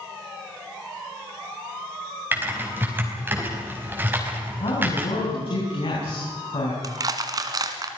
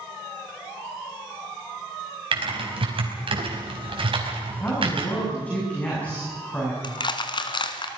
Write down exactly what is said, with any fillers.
How in the world did U P S crack?